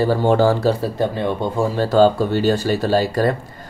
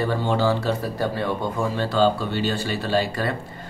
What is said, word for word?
एक बार mode on कर सकते हैं अपने ओप्पो फ़ोन में। तो आपको वीडियो अच्छी लगी तो लाइक करें।